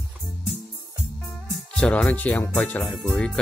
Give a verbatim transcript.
Sau đó anh chị em quay trở lại với